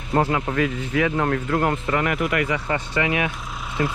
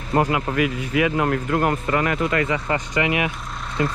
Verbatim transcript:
można powiedzieć w jedną i w drugą stronę. Tutaj zachwaszczenie